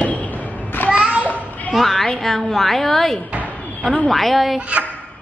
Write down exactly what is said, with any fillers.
Ngoại à, ngoại ơi. Con nói ngoại ơi.